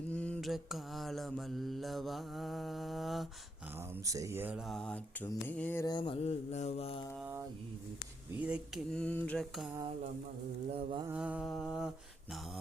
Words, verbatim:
என்ற காலமல்லவா, ஆம் செயலாற்றும் நேரமல்லவா, இது விதைக்கின்ற காலமல்லவா.